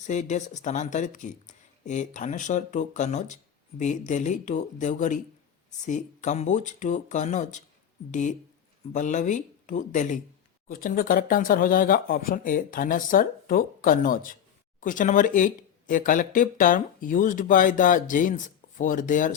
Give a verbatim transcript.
से देश स्थानांतरित की? ए Thaneshwar to Kannauj, B Delhi to Devgarhi, C Kamboj to Kannauj, D Vallabhi to Delhi. Question का करेक्ट आंसर हो जाएगा option A Thaneshwar to Kannauj. Question number eight, a collective term used by the Jains for their